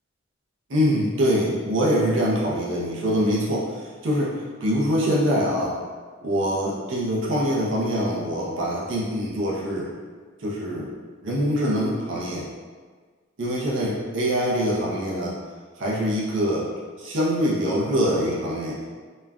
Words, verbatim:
嗯，对，我也是这样考虑的，你说的没错。就是比如说现在啊，我这个创业的方向，我把它定做是就是人工智能行业，因为现在 A I 这个行业呢，还是一个相对比较热的一个行业。